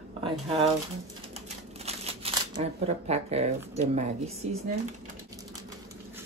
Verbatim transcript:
I have, I put a pack of the Maggi seasoning.